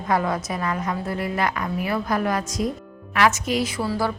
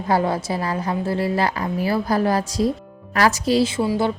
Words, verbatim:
ভালো আছেন? আলহামদুলিল্লাহ আমিও ভালো আছি। আজকে এই সুন্দর